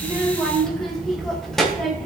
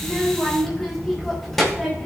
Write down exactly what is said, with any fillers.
No one because we got